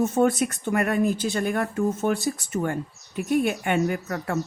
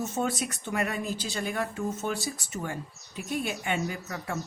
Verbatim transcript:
to four six तो मेरा नीचे चलेगा to four six to N, ठीक है, ये एन वे टर्म